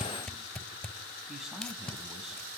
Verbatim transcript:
beside him was